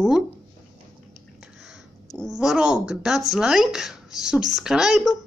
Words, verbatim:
vlog. That's like, subscribe.